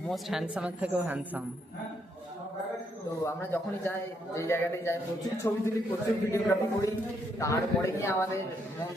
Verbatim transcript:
Most হ্যান্ডসামের থেকেও handsome. তো আমরা যখনই যাই, যে জায়গাতে যাই, প্রচুর ছবি তুলি, প্রচুর ভিডিওগ্রাফি করি, তারপরে গিয়ে আমাদের